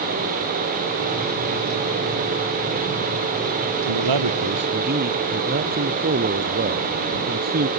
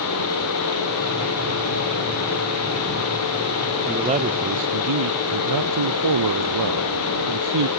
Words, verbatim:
And in a lot of cases, indeed, uh, perhaps in the former as well. And see,